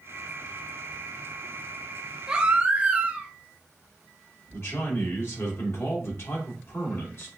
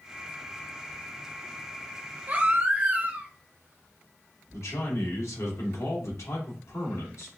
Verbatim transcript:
The Chinese has been called the type of permanence